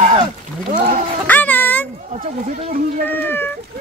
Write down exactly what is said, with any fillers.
आनंद